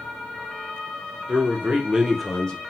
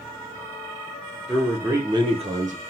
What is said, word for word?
There were a great many kinds of